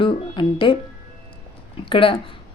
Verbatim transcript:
అంటే ఇక్కడ